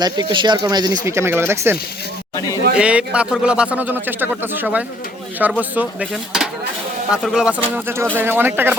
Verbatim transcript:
লাইভটা একটু শেয়ার করুন। এই জিনিস ক্যামেরা দেখছেন, এই পাথরগুলো বাঁচানোর জন্য চেষ্টা করতেছে সবাই সর্বোচ্চ। দেখেন পাথরগুলো বাঁচানোর জন্য চেষ্টা করতেছে। অনেক টাকার